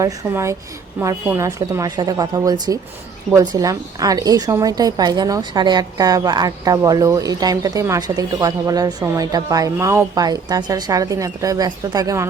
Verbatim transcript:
সময় মার ফোন আসলো, তো মার সাথে কথা বলছি বলছিলাম আর এই সময়টাই পাই যেন সাড়ে আটটা বা আটটা বলো, এই টাইমটাতে মার সাথে একটু কথা বলার সময়টা পাই, মাও পায়। তাছাড়া সারাদিন এতটাই ব্যস্ত থাকে মানুষ